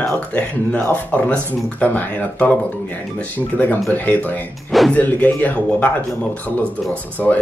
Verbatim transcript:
اكتر احنا افقر ناس في المجتمع هنا الطلبه دول، يعني ماشيين كده جنب الحيطه. يعني الميزه اللي جايه هو بعد لما بتخلص دراسه، سواء